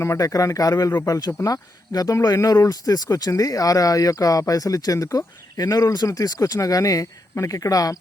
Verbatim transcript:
అనమాట ఎకరానికి ఆరు వేల రూపాయల చొప్పున. గతంలో ఎన్నో రూల్స్ తీసుకొచ్చింది ఆరు ఈ యొక్క పైసలు ఇచ్చేందుకు, ఎన్నో రూల్స్ను తీసుకొచ్చినా కానీ మనకి ఇక్కడ